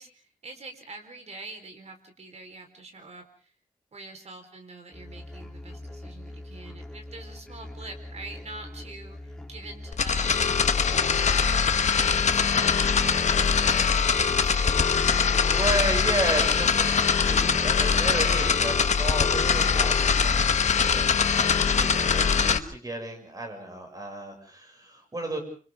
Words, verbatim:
It takes every day that you have to be there, you have to show up for yourself and know that you're making the best decision that you can. And if there's a small blip, right, not to give in to that. Well, yeah. Getting, I don't know, uh, one of those